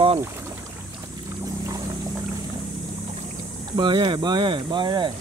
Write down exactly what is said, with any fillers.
con bơi ơi, bơi ơi, bơi ơi.